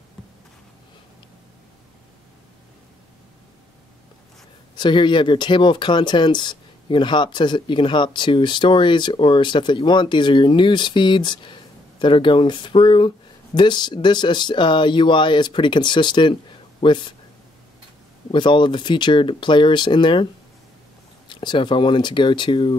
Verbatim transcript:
So here you have your table of contents. You can hop to you can hop to stories or stuff that you want. These are your news feeds that are going through. This this uh, U I is pretty consistent with with all of the featured players in there. So if I wanted to go to